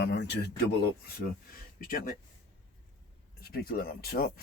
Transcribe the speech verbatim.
I'm having to double up, so just gently sprinkle that on top.